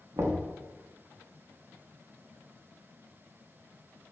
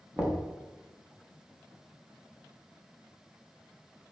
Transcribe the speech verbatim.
(no speech)